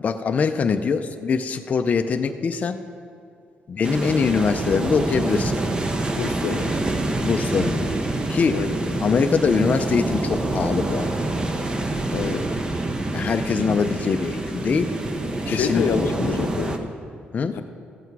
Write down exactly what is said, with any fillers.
Bak Amerika ne diyor? Bir sporda yetenekliysen benim en iyi üniversitelerde okuyabilirsin. Bursları. Ki Amerika'da üniversite eğitimi çok pahalı bu arada. Herkesin alabileceği bir eğitim değil. Kesinlikle. Hı?